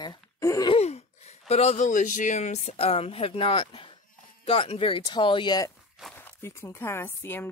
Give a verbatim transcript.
But all the legumes um, have not gotten very tall yet. You can kind of see them